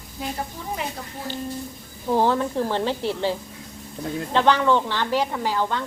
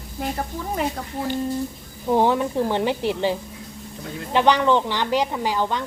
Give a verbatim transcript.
แมงกะพรุนแมงกะพรุนโอ้ยมันคือเหมือนไม่ติดเลยระวังโรคนะเบสทำไมเอาบ้าง